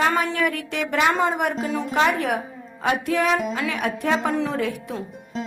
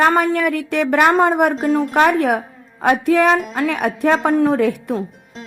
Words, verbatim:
સામાન્ય રીતે બ્રાહ્મણ વર્ગનું કાર્ય અધ્યયન અને અધ્યાપનનું રહેતું.